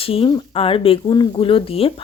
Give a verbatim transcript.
শিম আর বেগুনগুলো দিয়ে